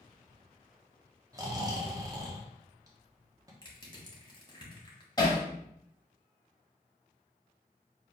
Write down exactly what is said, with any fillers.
(no speech)